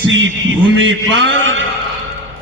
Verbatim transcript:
भूमि पर